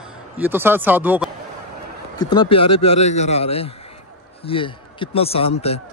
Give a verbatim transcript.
ये तो शायद साधुओं का। कितना प्यारे प्यारे घर आ रहे हैं, ये कितना शांत है।